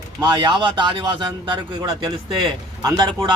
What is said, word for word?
మా యావత్ ఆదివాసులందరికీ కూడా తెలిస్తే అందరూ కూడా